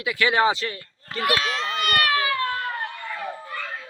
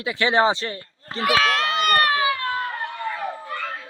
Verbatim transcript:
খেলে আছে কিন্তু গোল হয়ে গেছে।